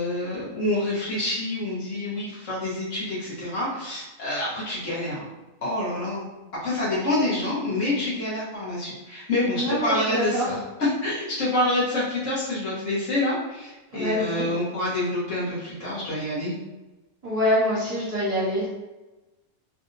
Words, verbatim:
heu, où on réfléchit, où on dit: «Oui, il faut faire des études» et cetera, heu, après tu galères. Oh là là! Après ça dépend des gens, mais tu galères par la suite. Mais bon, je te Ouais, non, je suis parlerai de ça d'accord. je te parlerai de ça plus tard parce que je dois te laisser là et heu, Vas-y. on pourra développer un peu plus tard, je dois y aller. Ouais, moi aussi, je dois y aller.